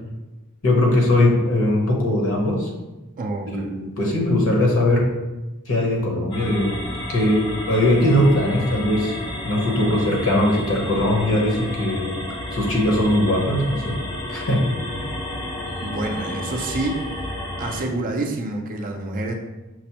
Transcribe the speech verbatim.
Yo creo que soy eh, un poco de ambos Ok. y pues sí, me gustaría saber qué hay de Colombia. Digo, que eh, he tenido planes tal vez en un futuro cercano visitar Colombia. Dicen que sus chicas son muy guapas, no sé. Bueno, eso sí, aseguradísimo que las mujeres